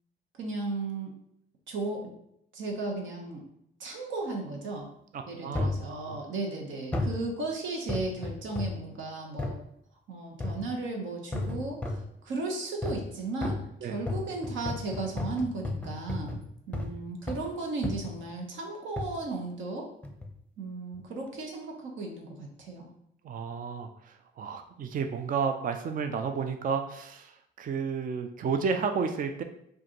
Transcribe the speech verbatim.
그냥 저 제가 그냥 참고하는 거죠. 아 예를 아. 들어서 네네네. 그것이 제 결정에 뭔가 뭐 어 변화를 뭐 주고 그럴 수도 있지만 네. 결국엔 다 제가 정하는 거니까 음 그런 거는 인제 정말 참고 정도? 음 그렇게 생각하고 있는 것 같아요. 아. 아 이게 뭔가 말씀을 나눠 보니까 그 교제하고 있을 때